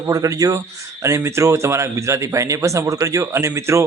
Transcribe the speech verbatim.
support કરજો અને મિત્રો તમારા ગુજરાતી ભાઈને પણ સપોર્ટ કરજો અને મિત્રો